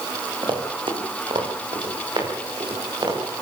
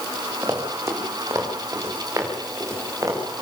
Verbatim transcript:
(no speech)